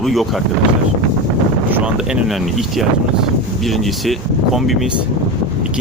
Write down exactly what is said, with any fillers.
Bu yok arkadaşlar. Şu anda en önemli ihtiyacımız birincisi kombimiz.